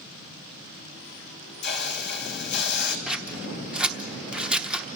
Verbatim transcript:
(no speech)